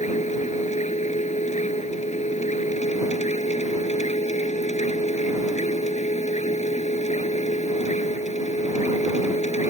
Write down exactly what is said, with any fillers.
(no speech)